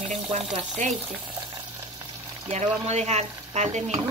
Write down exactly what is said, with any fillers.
Miren cuánto aceite. Ya lo vamos a dejar un par de minutos.